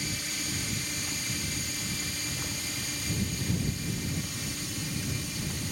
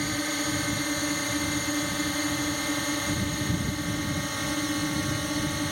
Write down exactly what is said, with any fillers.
(no speech)